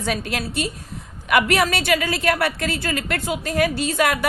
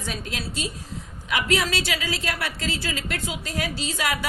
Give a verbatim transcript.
present, यानी कि अभी हमने जनरली क्या बात करी, जो लिपिड्स होते हैं दीज आर द